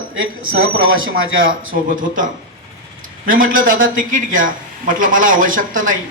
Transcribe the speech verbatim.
एक सहप्रवासी माझ्या सोबत होता. मी म्हटलं दादा तिकीट घ्या, म्हटलं मला आवश्यकता नाही,